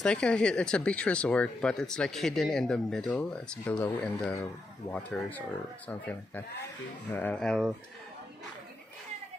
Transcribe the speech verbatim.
It's like a it's a beach resort, but it's like hidden in the middle. It's below in the waters or something like that. Uh, I'll